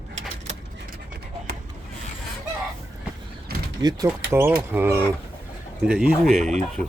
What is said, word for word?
이쪽도 어, 이제 이주예요, 이주.